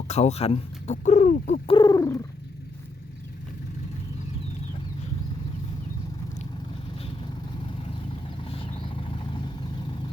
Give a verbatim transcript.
เขาขันกุ๊กกุ๊กกุ๊กกุ๊ก